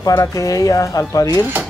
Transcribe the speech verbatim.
para que ella al parir